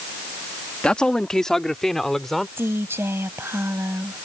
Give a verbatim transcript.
That's all in Case Agrafena, Alexandre. D J Apollo.